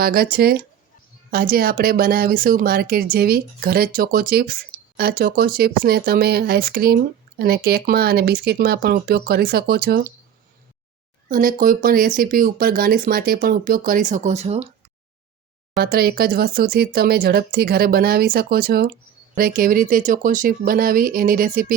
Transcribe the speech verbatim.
સ્વાગત છે। આજે આપણે બનાવીશું માર્કેટ જેવી ઘરે ચોકો ચિપ્સ। આ ચોકો ચિપ્સને તમે આઈસ્ક્રીમ અને કેકમાં અને બિસ્કિટમાં પણ ઉપયોગ કરી શકો છો અને કોઈ પણ રેસીપી ઉપર ગાર્નિશ માટે પણ ઉપયોગ કરી શકો છો। માત્ર એક જ વસ્તુથી તમે ઝડપથી ઘરે બનાવી શકો છો। ઘરે કેવી રીતે ચોકો ચિપ્સ બનાવી એની રેસીપી